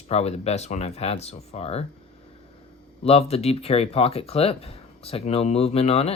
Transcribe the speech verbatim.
It's probably the best one I've had so far. Love the deep carry pocket clip. Looks like no movement on it.